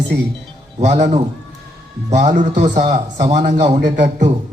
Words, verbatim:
వాళ్ళను బాలులతో సహా సమానంగా ఉండేటట్టు